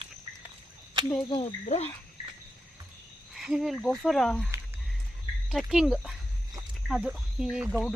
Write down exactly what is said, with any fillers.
ಬೇಗ ಎದ್ರೆ will go for trekking. ಅದು ಈ ಗೌಡ್ರು